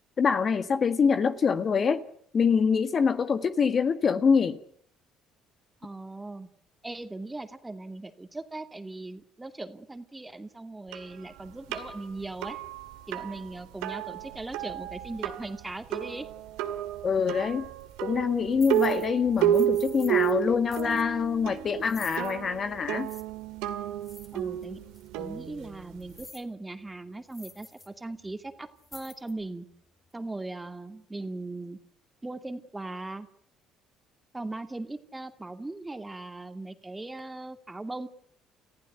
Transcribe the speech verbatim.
Tôi bảo này, sắp đến sinh nhật lớp trưởng rồi ấy. Mình nghĩ xem là có tổ chức gì cho lớp trưởng không nhỉ? Ờ, ê, tớ nghĩ là chắc lần này mình phải tổ chức ấy, tại vì lớp trưởng cũng thân thiện, xong rồi lại còn giúp đỡ bọn mình nhiều ấy. Thì bọn mình ờ, cùng nhau tổ chức cho lớp trưởng một cái sinh nhật hoành tráng thế đi. Ừ đấy, cũng đang nghĩ như vậy đây, nhưng mà muốn tổ chức như nào? Lôi nhau ra ngoài tiệm ăn hả? Ngoài hàng ăn hả? Ừ, tớ nghĩ, tớ nghĩ là mình cứ thuê một nhà hàng ấy, xong người ta sẽ có trang trí set up ờ, cho mình. Xong rồi ờ, mình mua thêm quà, xong mang thêm ít ờ, bóng hay là mấy cái ờ, pháo bông.